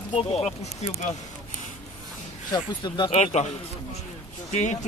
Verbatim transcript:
Сбоку пропустил, да. Сейчас пусть отдохнет. Это.